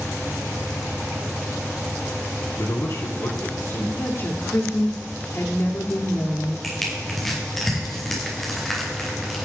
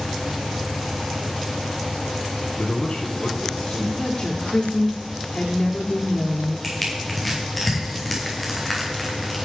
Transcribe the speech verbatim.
Fletcher Christmas had never been known.